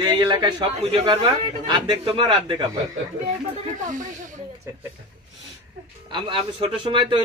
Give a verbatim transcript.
এই এলাকায় সব পুজো করবা, অর্ধেক তোমার অর্ধেক আমার। আমি ছোট সময় তো